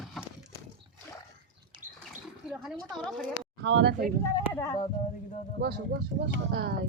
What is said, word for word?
খাওয়া দাওয়া করবে বসো বসো বসো